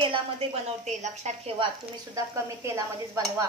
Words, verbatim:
तेलामध्ये बनवते, लक्षात ठेवा. तुम्ही सुद्धा कमी तेलामध्येच बनवा.